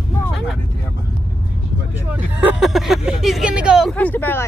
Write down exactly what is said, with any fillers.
No, I'm not. He's gonna go across the barrel.